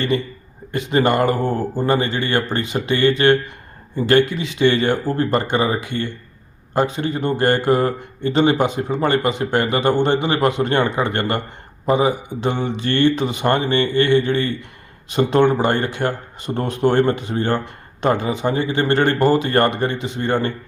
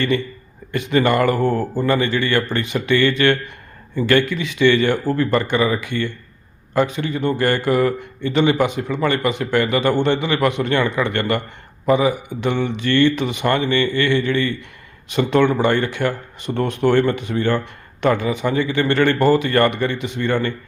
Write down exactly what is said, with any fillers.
ਨੇ ਇਸ ਦੇ ਨਾਲ ਉਹ ਉਹਨਾਂ ਨੇ ਜਿਹੜੀ ਆਪਣੀ ਸਟੇਜ ਗਾਇਕੀ ਦੀ ਸਟੇਜ ਹੈ ਉਹ ਵੀ ਬਰਕਰਾਰ ਰੱਖੀ ਹੈ। ਅਕਸਰ ਹੀ ਜਦੋਂ ਗਾਇਕ ਇੱਧਰਲੇ ਪਾਸੇ ਫਿਲਮਾਂ ਵਾਲੇ ਪਾਸੇ ਪੈ ਜਾਂਦਾ ਤਾਂ ਉਹਦਾ ਇੱਧਰਲੇ ਪਾਸੇ ਰੁਝਾਨ ਘੱਟ ਜਾਂਦਾ, ਪਰ ਦਲਜੀਤ ਦੋਸਾਂਝ ਨੇ ਇਹ ਜਿਹੜੀ ਸੰਤੁਲਨ ਬਣਾਈ ਰੱਖਿਆ। ਸੋ ਦੋਸਤੋ, ਇਹ ਮੈਂ ਤਸਵੀਰਾਂ ਤੁਹਾਡੇ ਨਾਲ ਸਾਂਝੇ ਕੀਤੇ। ਮੇਰੇ ਲਈ ਬਹੁਤ ਯਾਦਗਾਰੀ ਤਸਵੀਰਾਂ ਨੇ।